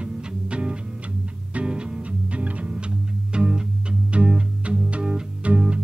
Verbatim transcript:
(no speech)